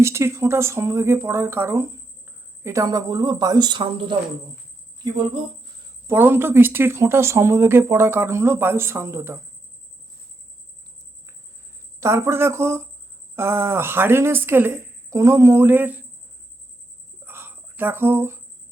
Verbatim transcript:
বৃষ্টির ফোঁটা সমবেগে পড়ার কারণ এটা আমরা বলবো বায়ুর সান্দ্রতা বলবো। কি বলবো? পড়ন্ত বৃষ্টির ফোঁটা সমবেগে পড়ার কারণ হলো বায়ুর সান্দ্রতা। তারপরে দেখো হার্ডিনেস স্কেলে কোনো মৌলের দেখো